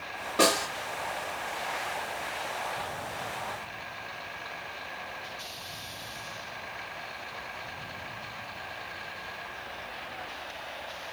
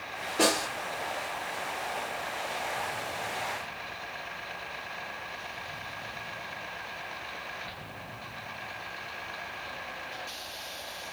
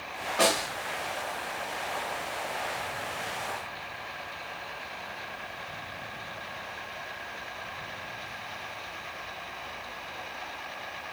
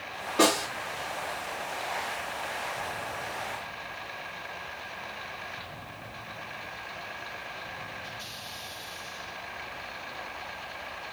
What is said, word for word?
(no speech)